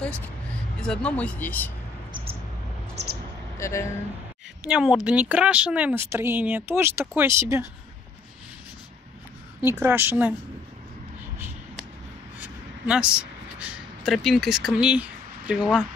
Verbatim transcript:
И заодно мы здесь. Та-дам. У меня морда не крашеная, настроение тоже такое себе. Не крашеное. Нас тропинка из камней привела